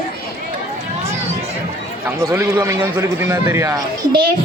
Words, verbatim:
அங்கே சொல்லி கொடுக்காம இங்கே வந்து சொல்லி கொடுத்தீங்கன்னா தெரியும்.